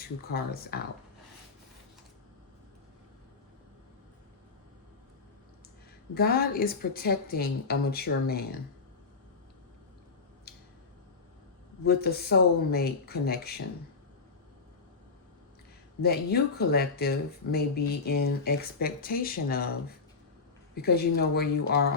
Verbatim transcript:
two cards out. God is protecting a mature man with a soulmate connection that you, collective, may be in expectation of, because you know where you are